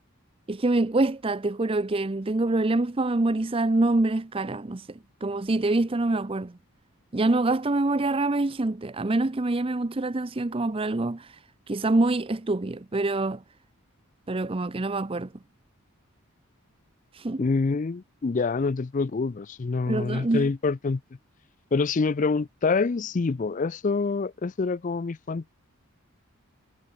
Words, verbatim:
Es que me cuesta, te juro que tengo problemas para memorizar nombres, caras, no sé. Como si te he visto, no me acuerdo. Ya no gasto memoria RAM en gente, a menos que me llame mucho la atención como por algo quizás muy estúpido, pero, pero como que no me acuerdo. Mm, ya, no te preocupes, no, no es tan Perdón. importante. Pero si me preguntáis, sí, pues eso, eso era como mi fuente